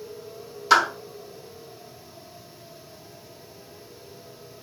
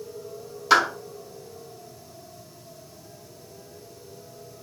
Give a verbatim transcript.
(no speech)